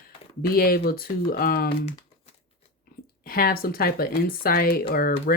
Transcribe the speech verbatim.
be able to um, have some type of insight or